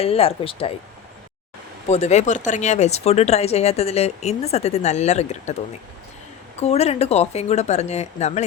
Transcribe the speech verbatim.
എല്ലാവർക്കും ഇഷ്ടമായി. പൊതുവേ പുറത്തിറങ്ങിയ വെജ് ഫുഡ് ട്രൈ ചെയ്യാത്തതിൽ ഇന്ന് സത്യത്തിൽ നല്ല റിഗ്രറ്റ് തോന്നി. കൂടെ രണ്ട് കോഫിയും കൂടെ പറഞ്ഞ് നമ്മൾ